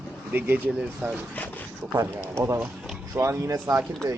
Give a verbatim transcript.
Bir de geceleri servis var. Çok var yani. O da var. Şu an yine sakin de